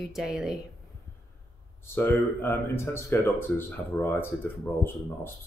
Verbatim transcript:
daily? So um, intensive care doctors have a variety of different roles within the hospital.